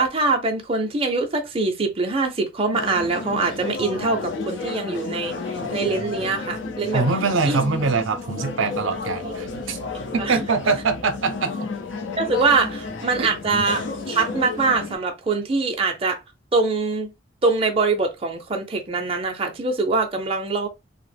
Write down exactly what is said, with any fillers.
ถ้าเป็นคนที่อายุสักสี่สิบหรือห้าสิบเขามาอ่านแล้วเขาอาจจะไม่อินเท่ากับคนที่ยังอยู่ในในเลนส์นี้ค่ะเลนส์แบบไม่เป็นไรครับไม่เป็นไรครับผมสิบแปดตลอดกาลก็ถือว่ามันอาจจะชัดมากๆสำหรับคนที่อาจจะตรงตรงในบริบทของคอนเทกต์นั้นๆนะคะที่รู้สึกว่ากำลังรอ